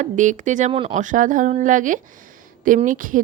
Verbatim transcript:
দেখতে যেমন অসাধারণ লাগে তেমনি খেতে